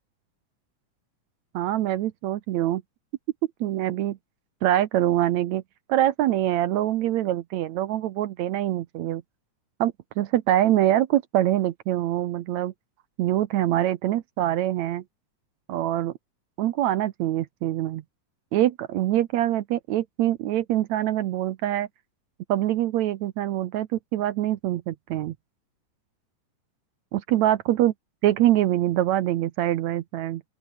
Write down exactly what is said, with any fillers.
हाँ, मैं भी सोच रही हूँ कि मैं भी ट्राई करूँ आने की। पर ऐसा नहीं है यार, लोगों की भी गलती है, लोगों को वोट देना ही नहीं चाहिए। अब जैसे टाइम है यार, कुछ पढ़े लिखे हो, मतलब यूथ है हमारे, इतने सारे हैं, और उनको आना चाहिए इस चीज में। एक ये क्या कहते हैं, एक चीज, एक इंसान अगर बोलता है, पब्लिक ही कोई एक इंसान बोलता है तो उसकी बात नहीं सुन सकते हैं। उसकी बात को तो देखेंगे भी नहीं, दबा देंगे साइड बाय साइड।